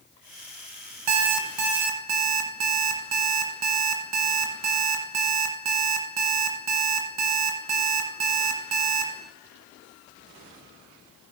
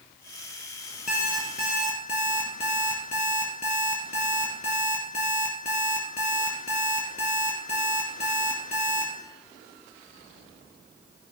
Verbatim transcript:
(no speech)